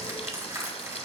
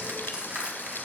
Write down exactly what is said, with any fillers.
(no speech)